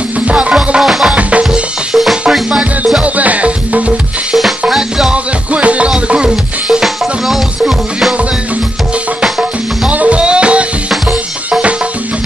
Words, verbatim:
Mark, welcome home, Mark. Big Mike and Tobin. Hot Dog and Quinn and all the crew. Some of the old school, you know what I'm saying? All aboard!